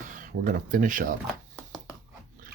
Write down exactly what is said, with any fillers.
we're going to finish up.